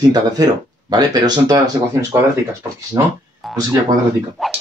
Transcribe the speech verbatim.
cinta de cero, ¿vale? Pero son todas las ecuaciones cuadráticas, porque si no, no sería cuadrática.